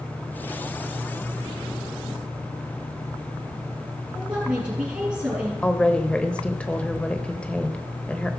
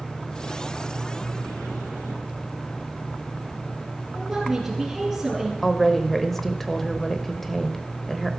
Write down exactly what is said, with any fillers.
What made you behave so, Amy? Already her instinct told her what it contained, and her